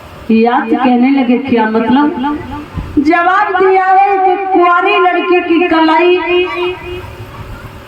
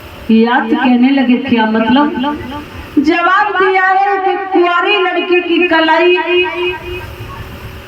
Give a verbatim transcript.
पियात कहने लगे क्या मतलब? जवाब दिया है कि कुंवारी लड़की की कलाई